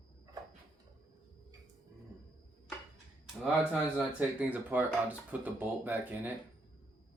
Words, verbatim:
A lot of times when I take things apart, I'll just put the bolt back in it.